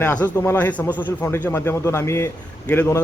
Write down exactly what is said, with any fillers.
असंच तुम्हाला हे समर सोशल फाउंडेशनच्या माध्यमातून आम्ही गेले दोन